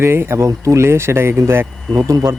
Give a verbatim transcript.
এবং তুলে সেটাকে কিন্তু এক নতুন পর্যায়ে